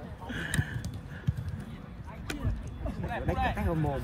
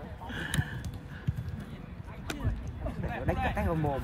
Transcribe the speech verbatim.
Đánh cái mồm.